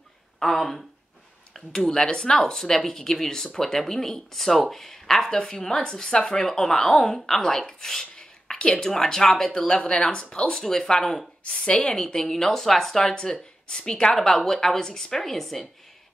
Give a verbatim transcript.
um, do let us know so that we can give you the support that we need. So after a few months of suffering on my own, I'm like, I can't do my job at the level that I'm supposed to if I don't say anything, you know? So I started to speak out about what I was experiencing.